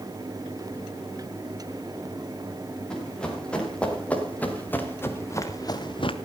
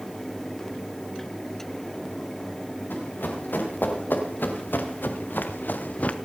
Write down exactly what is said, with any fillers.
(no speech)